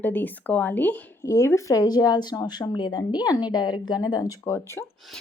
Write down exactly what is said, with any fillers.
తీసుకోవాలి. ఏవి ఫ్రై చేయాల్సిన అవసరం లేదండి, అన్నీ డైరెక్ట్గానే దంచుకోవచ్చు.